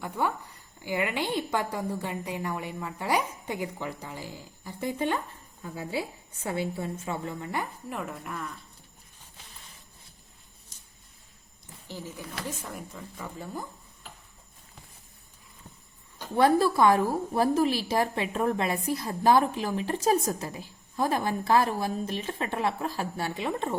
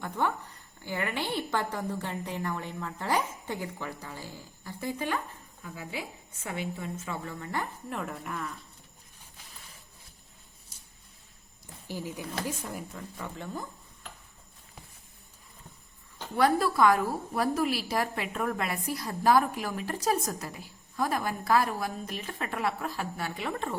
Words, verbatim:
ಅಥವಾ ಎರಡನೇ ಇಪ್ಪತ್ತೊಂದು ಗಂಟೆಯನ್ನು ಅವಳು ಏನು ಮಾಡ್ತಾಳೆ, ತೆಗೆದುಕೊಳ್ತಾಳೆ. ಅರ್ಥ ಆಯ್ತಲ್ಲ? ಹಾಗಾದ್ರೆ ಸೆವೆಂತ್ ಒನ್ ಪ್ರಾಬ್ಲಮ್ ಅನ್ನ ನೋಡೋಣ. ಏನಿದೆ ನೋಡಿ ಸೆವೆಂತ್ ಒನ್ ಪ್ರಾಬ್ಲಮ್. ಒಂದು ಕಾರು ಒಂದು ಲೀಟರ್ ಪೆಟ್ರೋಲ್ ಬಳಸಿ ಹದಿನಾರು ಕಿಲೋಮೀಟರ್ ಚಲಿಸುತ್ತದೆ. ಹೌದಾ? ಒಂದು ಕಾರು ಒಂದು ಲೀಟರ್ ಪೆಟ್ರೋಲ್ ಹಾಕಿದ್ರೆ ಹದಿನಾರು ಕಿಲೋಮೀಟರ್